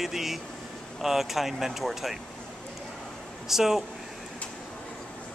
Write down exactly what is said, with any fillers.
the uh, kind mentor type. So